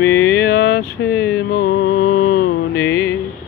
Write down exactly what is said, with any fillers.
আসে মনে